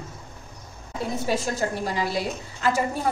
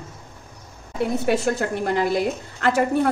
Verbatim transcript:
તેની સ્પેશિયલ ચટણી બનાવી લઈએ. આ ચટણી